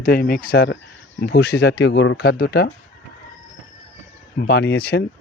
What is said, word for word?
এই মিক্সার ভুসি জাতীয় গরুর খাদ্যটা বানিয়েছেন